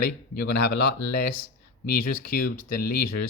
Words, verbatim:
you're going to have a lot less meters cubed than liters.